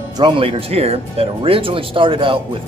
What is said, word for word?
drum leaders here that originally started out with